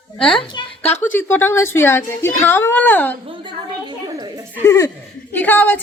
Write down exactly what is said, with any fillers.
হ্যাঁ কাকু চিৎপটাও হয়ে শুয়ে আছে। কি খাওয়াবে বলো? কি খাওয়াবে?